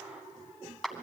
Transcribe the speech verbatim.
(no speech)